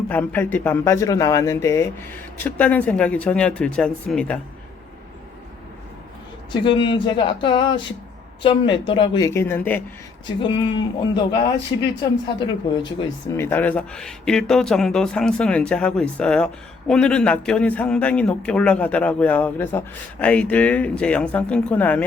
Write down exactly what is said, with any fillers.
반팔티 반바지로 나왔는데 춥다는 생각이 전혀 들지 않습니다. 지금 제가 아까 십 점 몇 도라고 얘기했는데 지금 온도가 십일 점 사 도를 보여주고 있습니다. 그래서 일 도 정도 상승을 이제 하고 있어요. 오늘은 낮 기온이 상당히 높게 올라가더라고요. 그래서 아이들 이제 영상 끊고 나면